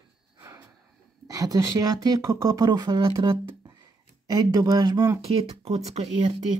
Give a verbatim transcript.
Hetes játék, a kaparó felületet egy dobásban két kocka érték